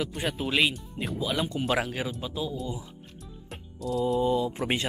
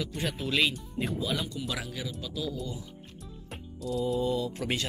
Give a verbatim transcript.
po siya two lane. Hindi ko po alam kung barangay road ba to o o probinsya